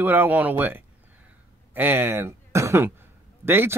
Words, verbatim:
what I want to weigh. And they